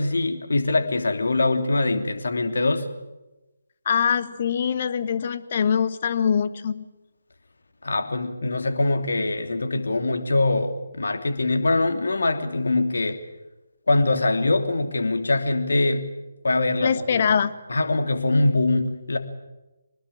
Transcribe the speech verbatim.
sé si viste la que salió la última de Intensamente dos. Ah, sí, las de Intensamente también me gustan mucho. Ah, pues no sé, como que siento que tuvo mucho marketing. Bueno, no, no marketing, como que cuando salió, como que mucha gente fue a La verla. Como, esperaba. ajá, como que fue un boom.